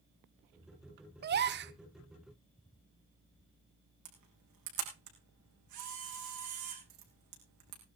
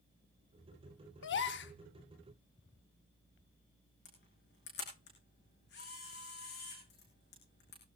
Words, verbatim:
(no speech)